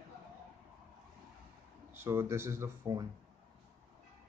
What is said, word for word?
So this is the phone.